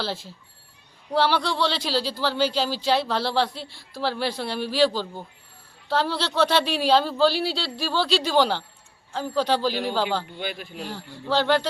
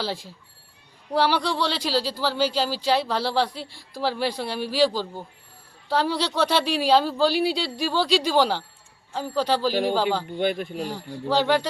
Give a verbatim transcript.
আছে। ও আমাকেও বলেছিল যে তোমার মেয়েকে আমি চাই, ভালোবাসি, তোমার মেয়ের সঙ্গে আমি বিয়ে করব। তো আমি ওকে কথা দিইনি, আমি বলিনি যে দিব কি দিব না, আমি কথা বলিনি বাবা।